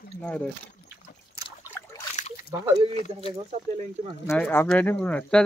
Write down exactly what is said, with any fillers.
नाही रे नाही आपल्या